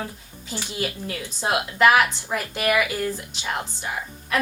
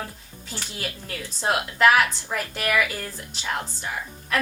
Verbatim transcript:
pinky nude. So that right there is Child Star. And